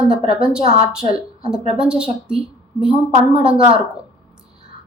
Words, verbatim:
அந்த பிரபஞ்ச ஆற்றல், அந்த பிரபஞ்ச சக்தி மிகவும் பன்மடங்காக இருக்கும்.